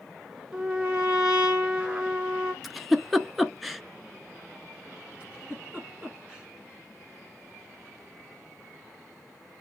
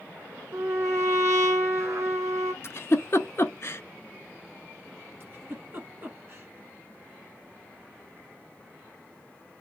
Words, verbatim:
(no speech)